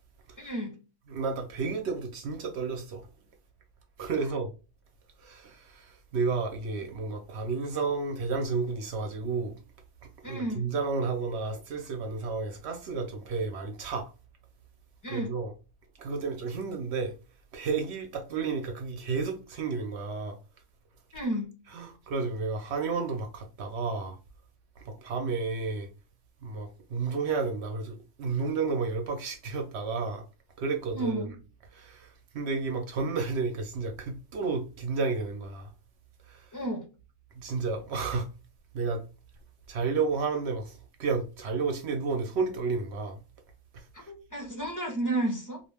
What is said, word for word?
나 딱 백 일 때부터 진짜 떨렸어. 그래서 내가 이게 뭔가 과민성 대장증후군이 있어가지고 음. 긴장을 하거나 스트레스를 받는 상황에서 가스가 좀 배에 많이 차. 그래서 음. 그것 때문에 좀 힘든데 백 일 딱 뚫리니까 그게 계속 생기는 거야. 음. 그래가지고 내가 한의원도 막 갔다가 막 밤에 막 운동해야 된다 그래서 운동장도 막 열 바퀴씩 뛰었다가 그랬거든. 음. 근데 이게 막 전날 되니까 진짜 극도로 긴장이 되는 거야. 응. 진짜 막 내가 자려고 하는데 막 그냥 자려고 침대에 누웠는데 손이 떨리는 거야. 야, 그 정도로 긴장을 했어?